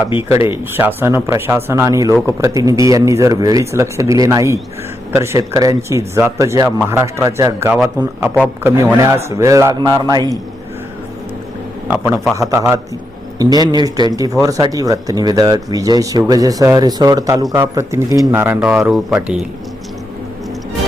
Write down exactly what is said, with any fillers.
बाबीकडे शासन, प्रशासन आणि लोकप्रतिनिधी यांनी जर वेळीच लक्ष दिले नाही तर शेतकऱ्यांची जात ज्या महाराष्ट्राच्या गावातून आपोआप कमी होण्यास वेळ लागणार नाही. आपण पाहत आहात इंडियन न्यूज ट्वेंटी फोर साठी वृत्तनिवेदक विजय शिवगजेसह रिसोड तालुका प्रतिनिधी नारायणराव पाटील.